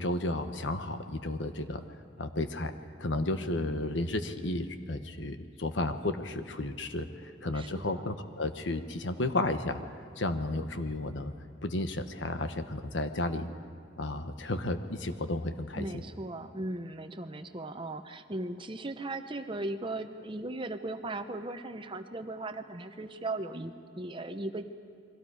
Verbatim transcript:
周就要想好一周的这个呃备菜，可能就是临时起意呃去做饭，或者是出去吃，可能之后更好的去提前规划一下，这样能有助于我能不仅仅省钱，而且可能在家里啊、这个一起活动会更开心。没错，嗯，没错没错，嗯嗯，其实它这个一个一个月的规划呀，或者说甚至长期的规划，它肯定是需要有一也一个